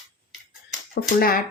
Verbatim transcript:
இப்போ ஃபுல்லாக ஆட்